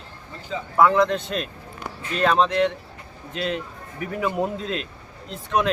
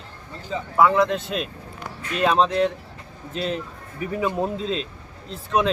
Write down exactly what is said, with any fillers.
বাংলাদেশে যে আমাদের যে বিভিন্ন মন্দিরে ইসকনে